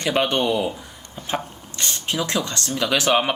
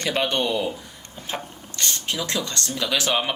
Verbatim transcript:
해봐도 파, 피노키오 같습니다. 그래서 아마